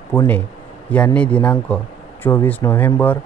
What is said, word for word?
पुणे यांनी दिनांक चोवीस नोव्हेंबर